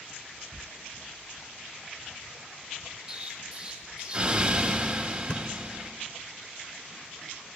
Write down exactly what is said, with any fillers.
(no speech)